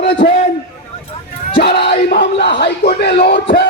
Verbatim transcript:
যারা এই মামলা হাইকোর্টে লড়ছে